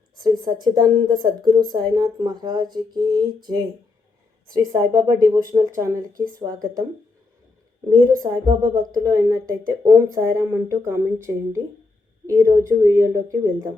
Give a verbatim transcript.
శ్రీ సచ్చిదానంద సద్గురు సాయినాథ్ మహారాజ్కి జై. శ్రీ సాయిబాబా డివోషనల్ ఛానల్కి స్వాగతం. మీరు సాయిబాబా భక్తులు అయినట్టయితే ఓం సాయిరామ్ అంటూ కామెంట్ చేయండి. ఈరోజు వీడియోలోకి వెళ్దాం.